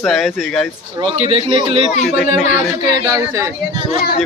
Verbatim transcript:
ऐसे guys Rocky देखने के लिए पीपल आ चुके हैं डांस है।